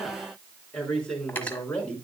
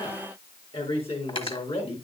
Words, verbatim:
Everything was already